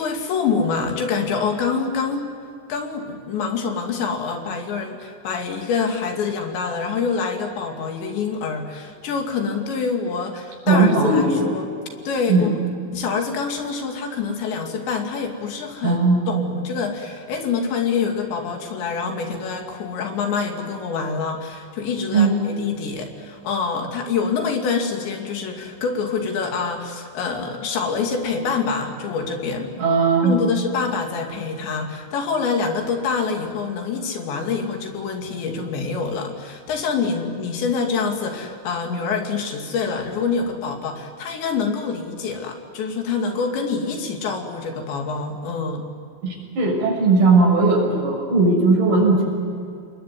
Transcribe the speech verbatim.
作为父母嘛，就感觉哦，刚刚刚忙手忙脚啊，把一个人把一个孩子养大了，然后又来一个宝宝，一个婴儿，就可能对于我大儿子来说，对我小儿子刚生的时候，他可能才两岁半，他也不是很懂这个，哎，怎么突然之间有一个宝宝出来，然后每天都在哭，然后妈妈也不跟我玩了，就一直都在陪弟弟。哦，他有那么一段时间，就是哥哥会觉得啊，呃，少了一些陪伴吧，就我这边，更多的是爸爸在陪他。但后来两个都大了以后，能一起玩了以后，这个问题也就没有了。但像你你现在这样子，啊、女儿已经十岁了，如果你有个宝宝，他应该能够理解了，就是说他能够跟你一起照顾这个宝宝，嗯。是，但是你知道吗？我有一个顾虑，就是说我总觉